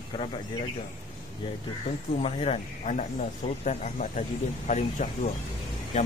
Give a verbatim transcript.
kerabat diraja, iaitu Tengku Mahiran, anaknya Sultan Ahmad Tajuddin Halim Shah kedua.